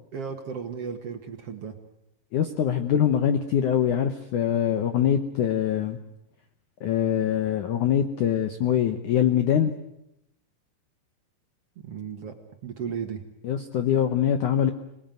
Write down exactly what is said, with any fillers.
ايه اكتر اغنية الكايروكي بتحبها؟ يا اسطى بحب لهم اغاني كتير قوي. عارف آه، اغنيه آه، آه، اغنيه آه، اسمه ايه، يا الميدان. مم، لا، بتقول ايه دي؟ يا اسطى دي اغنيه اتعملت